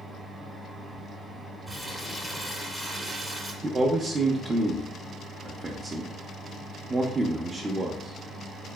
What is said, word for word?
You always seemed to me, I fancy, more human than she was.